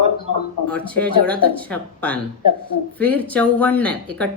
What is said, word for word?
और छह जोड़ा तो छप्पन, फिर चौवन इकट्ठा